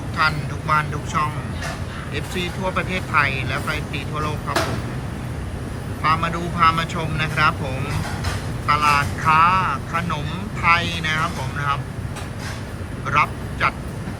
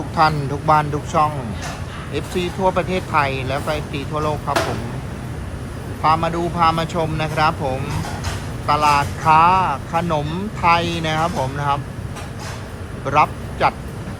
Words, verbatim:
ทุกท่านทุกบ้านทุกช่อง เอฟ ซี ทั่วประเทศไทยและแฟนเพจทั่วโลกครับผมพามาดูพามาชมนะครับผมตลาดค้าขนมไทยนะครับผมนะครับรับจัด